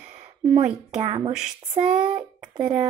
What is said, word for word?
mojí kámošce, která